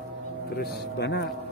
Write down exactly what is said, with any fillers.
Terus Bana